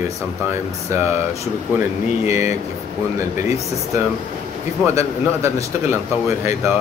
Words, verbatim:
sometimes uh, شو بيكون النية، كيف بيكون البيليف سيستم، كيف نقدر نقدر نشتغل نطور هيدا